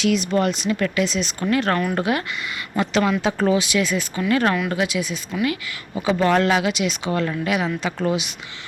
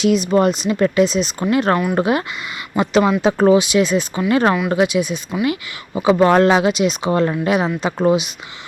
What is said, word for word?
Cheese బాల్స్ని పెట్టేసేసుకుని రౌండ్గా మొత్తం అంతా క్లోజ్ చేసేసుకుని రౌండ్గా చేసేసుకుని ఒక బాల్ లాగా చేసుకోవాలండి. అదంతా క్లోజ్